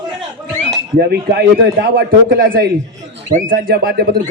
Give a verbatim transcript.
यावेळी काय येतोय, दावा ठोकला जाईल पंचांच्या माध्यमातून.